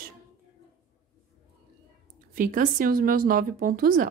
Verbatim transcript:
Fica assim os meus nove pontos altos.